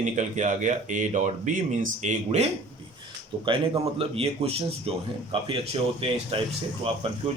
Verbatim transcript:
निकल के आ गया ए डॉट बी मीन्स ए गुणे बी। तो कहने का मतलब ये क्वेश्चंस जो हैं काफ़ी अच्छे होते हैं इस टाइप से, तो आप कंफ्यूज